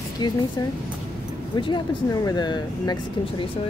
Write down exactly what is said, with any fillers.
Excuse me, sir? Would you happen to know where the Mexican chorizo is?